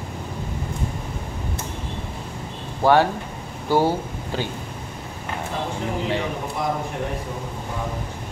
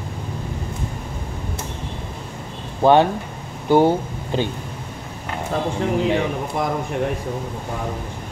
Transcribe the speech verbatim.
One, two, three. Tapos yung ilaw, nakaparang siya guys. So, nakaparang siya.